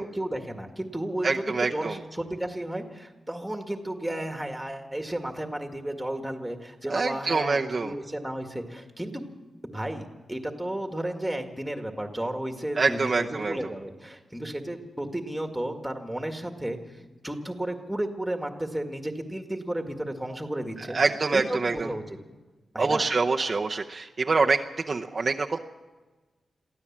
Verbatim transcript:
কেউ দেখে না। কিন্তু ওই যদি একদম, একটু জ্বর, একদম। সর্দি, কাশি হয় তখন কিন্তু গিয়ে হায়, হায় এসে মাথায় পানি দিবে, জল ঢালবে যে, "বাবা একদম, হ্যাঁ, কি একদম। হইছে না হইছে।" কিন্তু ভাই এটা তো ধরেন যে একদিনের ব্যাপার। জ্বর হইছে দুই একদম, দিনের একদম, চলে একদম। যাবে। কিন্তু সে যে প্রতিনিয়ত তার মনের সাথে যুদ্ধ করে কুরে, কুরে মারতেছে, নিজেকে তিল, তিল করে ভিতরে ধ্বংস করে দিচ্ছে। একদম, এটাও একদম, তো একদম। বোঝা উচিত। তাই না? অবশ্যই, অবশ্যই, অবশ্যই। এবার অনেক দেখুন অনেক রকম